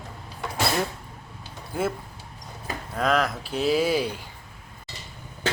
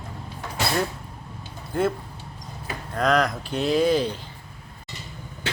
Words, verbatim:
ฮึบฮึบอ่าโอเค